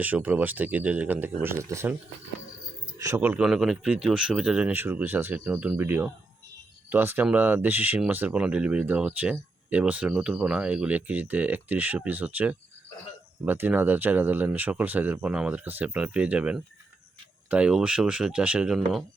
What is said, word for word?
দেশ ও প্রবাস থেকে যে যেখান থেকে বসে দেখতেছেন সকলকে অনেক অনেক প্রীতি ও শুভেচ্ছা জানিয়ে শুরু করেছি আজকে একটি নতুন ভিডিও। তো আজকে আমরা দেশি শিং মাছের পোনা ডেলিভারি দেওয়া হচ্ছে। এবছরের নতুন পোনা, এগুলি এক কেজিতে একত্রিশশো পিস হচ্ছে, বা তিন হাজার চার হাজার লাইনের সকল সাইজের পোনা আমাদের কাছে আপনারা পেয়ে যাবেন। তাই অবশ্যই অবশ্যই চাষের জন্য